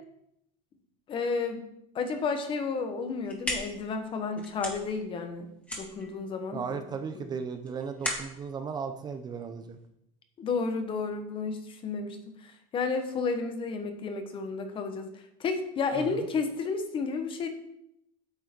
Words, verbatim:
Ee, acaba şey o- olmuyor değil mi? Eldiven falan çare değil yani dokunduğun zaman. Hayır, tabii ki değil. Eldivene dokunduğun zaman altın eldiven olacak. Doğru doğru, bunu hiç düşünmemiştim. Yani hep sol elimizle yemek yemek zorunda kalacağız. Tek ya, Hı elini hı. kestirmişsin gibi bir şey